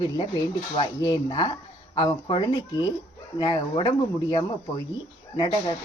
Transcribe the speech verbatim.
இல்லை வேண்டிக்குவா. ஏன்னா அவன் குழந்தைக்கு உடம்பு முடியாமல் போய் நட